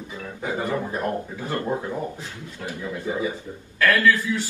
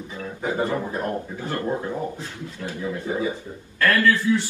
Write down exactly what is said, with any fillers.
That doesn't work at all. It doesn't work at all. You want me to throw it? Yes, sir. And if you